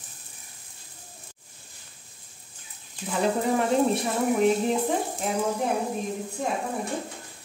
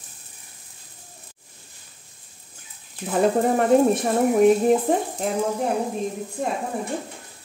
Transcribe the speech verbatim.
ভালো করে আমাদের মিশানো হয়ে গিয়েছে। এর মধ্যে আমি দিয়ে দিচ্ছি এখন এই যে